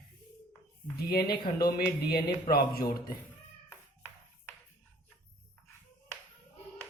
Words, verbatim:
DNA खंडों में DNA prop जोड़ते हैं।